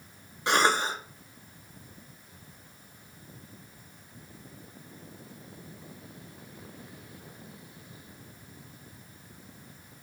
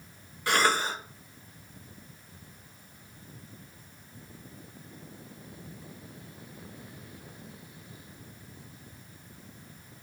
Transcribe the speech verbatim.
(no speech)